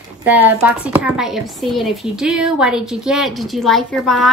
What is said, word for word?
the BoxyCharm by Ipsy. And if you do, what did you get? Did you like your box?